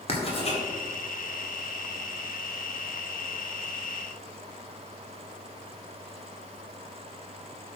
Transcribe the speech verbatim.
(no speech)